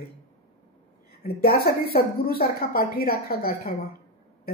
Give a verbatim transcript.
आणि त्यासाठी सद्गुरूसारखा पाठी राखा गाठावा.